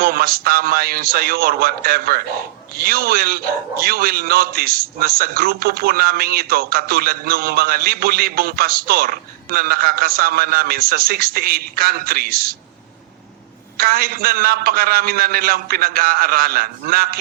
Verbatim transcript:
mo mas tama yun sa'yo or whatever, you will you will notice na sa grupo po namin ito, katulad ng mga libu-libong pastor na nakakasama namin sa sixty-eight countries, kahit na napakarami na nilang pinag-aaralan, nakikita